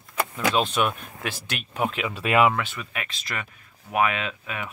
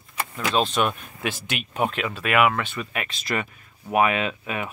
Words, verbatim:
There is also this deep pocket under the armrest with extra wire uh,